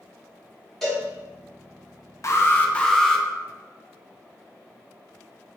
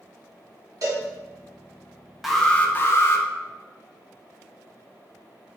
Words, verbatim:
(no speech)